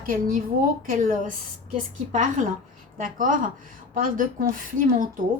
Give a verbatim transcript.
quel niveau, quel, qu'est-ce qui parle, d'accord? On parle de conflits mentaux,